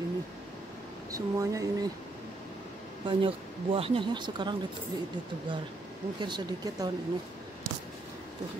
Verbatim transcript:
Ini semuanya ini banyak buahnya ya sekarang ditegar. Mungkin sedikit tahun ini. Tuh